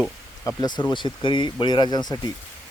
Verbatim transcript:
आपल्या सर्व शेतकरी बळीराजांसाठी